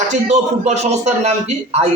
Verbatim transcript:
প্রাচীনতম ফুটবল সংস্থার নাম কি? আই